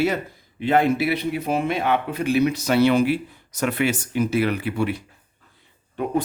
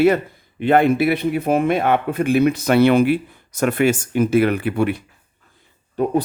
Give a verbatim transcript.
clear, या integration की form में आपको फिर लिमिट्स चाहिए होंगी सरफेस इंटीग्रल की पूरी, तो उस